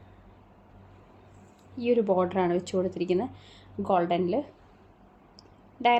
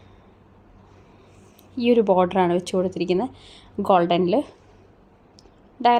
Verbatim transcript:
ഈ ഒരു ബോർഡറാണ് വെച്ച് കൊടുത്തിരിക്കുന്നത് ഗോൾഡനിൽ.